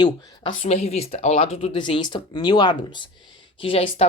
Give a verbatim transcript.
assume a revista, ao lado do desenhista Neal Adams, que já estava